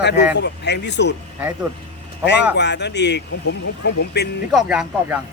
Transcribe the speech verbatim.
ถ้าดูเขาแบบแพงที่สุดแพงสุดแพงกว่านั่นอีกของผมของของผมเป็นนี่กอกยางกอกยาง